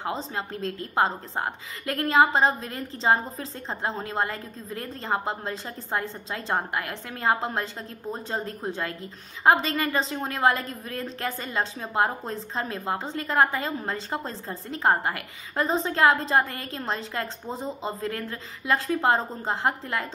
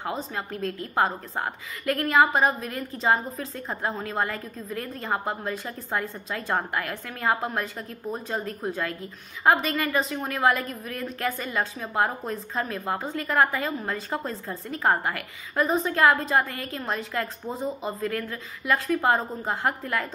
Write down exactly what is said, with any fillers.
House में अपनी बेटी पारो के साथ। लेकिन यहाँ पर अब वीरेंद्र की जान को फिर से खतरा होने वाला है, क्योंकि वीरेंद्र यहाँ पर मलिष्का की सारी सच्चाई जानता है। ऐसे में यहाँ पर मलिष्का की पोल जल्दी खुल जाएगी। अब देखना इंटरेस्टिंग होने वाला है कि वीरेंद्र कैसे लक्ष्मी और पारो को इस घर में वापस लेकर आता है, मलिष्का को इस घर से निकालता है। वेल दोस्तों, क्या आप भी चाहते हैं कि मलिष्का एक्सपोज हो और वीरेंद्र लक्ष्मी पारो को उनका हक दिलाए?